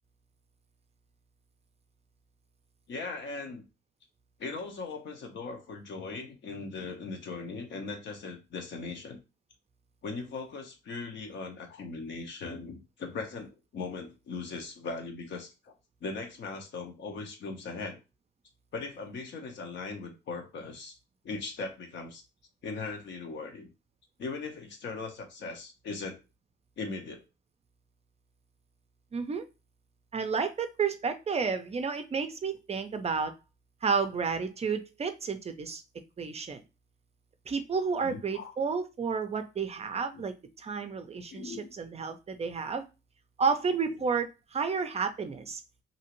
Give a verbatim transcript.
Yeah, and it also opens the door for joy in the in the journey and not just a destination. When you focus purely on accumulation, the present moment loses value because the next milestone always looms ahead. But if ambition is aligned with purpose, each step becomes inherently rewarding, even if external success isn't immediate. Mm-hmm. I like that perspective. You know, it makes me think about how gratitude fits into this equation. People who are grateful for what they have, like the time, relationships, and the health that they have, often report higher happiness